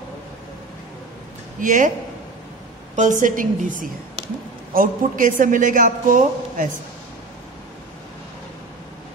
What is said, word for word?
ये pulsating DC है। Output कैसे मिलेगा आपको? ऐसा।